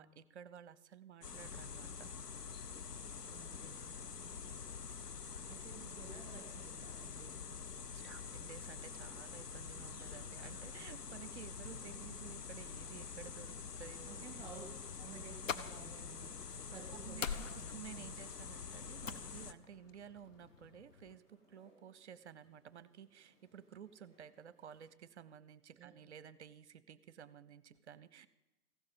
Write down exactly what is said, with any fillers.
ఇక్కడ వాళ్ళు అస్సలు మాట్లాడరనమాట. స్టార్టింగ్ డేస్ అంటే చాలా ఇబ్బందిగా ఉంటుందండి. అంటే మనకి ఎవరు తెలియదు ఇక్కడ ఏది ఎక్కడ దొరుకుతాయో. నేను ఏం చేశానంటే మనకి అంటే ఇండియాలో ఉన్నప్పుడే ఫేస్బుక్లో పోస్ట్ చేశానమాట. మనకి ఇప్పుడు గ్రూప్స్ ఉంటాయి కదా, కాలేజ్కి సంబంధించి కానీ లేదంటే ఈసీటీకి సంబంధించి కానీ